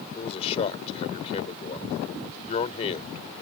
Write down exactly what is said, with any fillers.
It was a shock to have your camera go out. Your own hand.